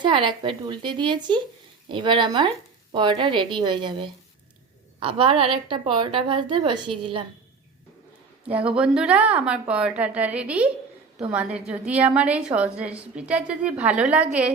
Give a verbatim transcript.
আর এক প্লেট উল্টে দিয়েছি। এবার আমার পরোটা রেডি হয়ে যাবে। আবার আর একটা পরোটা ভাজতে বসিয়ে দিলাম। দেখো বন্ধুরা, আমার পরোটাটা রেডি। তোমাদের যদি আমার এই সহজ রেসিপিটা যদি ভালো লাগে